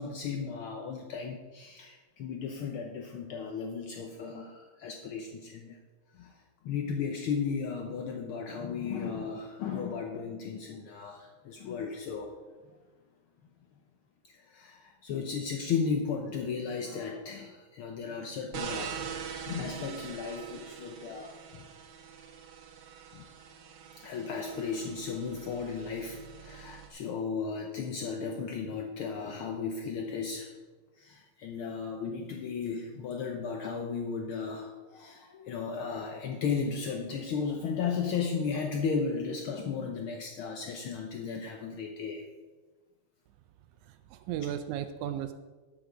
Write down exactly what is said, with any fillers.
not the same uh, all the time. It can be different at different uh, levels of uh, aspirations, and we need to be extremely uh, bothered about how we uh, go about doing things in uh, this world. So, so it's, it's extremely important to realize that you know there are certain uh, aspects in life which would uh, help aspirations to move forward in life. So uh, things are definitely not uh, how we feel it is, and uh, we need to be bothered about how we would uh, you know uh, entail into certain things. It was a fantastic session we had today. We'll discuss more in the next uh, session. Until then, have a great day. It was nice conversation.